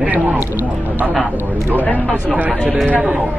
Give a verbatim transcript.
また路線バスの貸し切りなどの